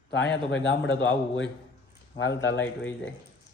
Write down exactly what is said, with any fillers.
તો અહીંયા તો ભાઈ ગામડે તો આવું હોય, હાલતા લાઈટ વહી જાય.